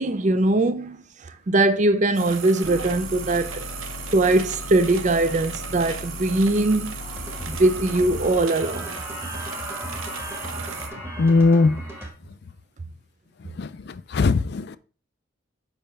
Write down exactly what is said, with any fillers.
you know that you can always return to that quite steady guidance that been with you all along. Mm,